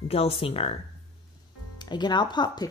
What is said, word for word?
Gelsinger. Again, I'll pop pictures